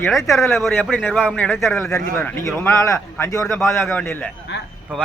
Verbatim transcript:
இடைத்தேர்தலை ஒரு எப்படி நிர்வாகம்னு இடைத்தேர்தலை தெரிஞ்சு பாருங்க. நீங்கள் ரொம்ப நாள் அஞ்சு வருஷம் பாதுகாக்க வேண்டியதில்லை. இப்போ